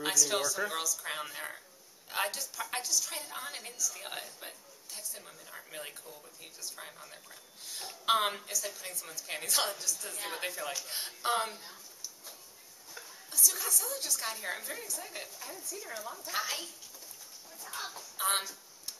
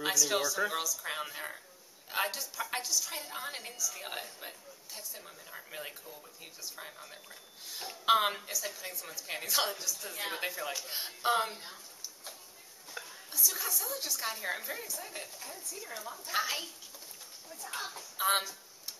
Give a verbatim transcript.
I stole some girl's crown there. I just I just tried it on. I didn't steal it, but Texan women aren't really cool with you just trying on their crown. Um, it's like putting someone's panties on just to yeah. see what they feel like. Um, Sue Costello just got here. I'm very excited. I haven't seen her in a long time. Hi. What's up? Um,